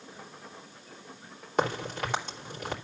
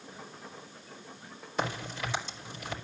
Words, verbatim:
(no speech)